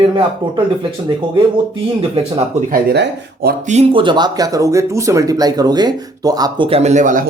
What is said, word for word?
में आप total deflection देखोगे वो तीन डिफ्लेक्शन आपको दिखाई दे रहा है, और तीन को जब आप क्या करोगे टू से मल्टीप्लाई करोगे तो आपको क्या मिलने वाला है,